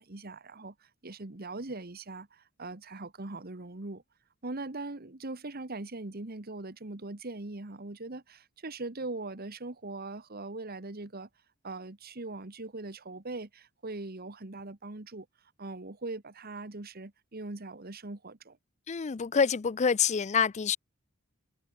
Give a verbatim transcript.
一下，然后也是了解一下，呃，才好更好地融入。哦，那当就非常感谢你今天给我的这么多建议哈，我觉得确实对我的生活和未来的这个，呃，去往聚会的筹备会有很大的帮助。嗯，我会把它就是运用在我的生活中。嗯，不客气不客气，那的确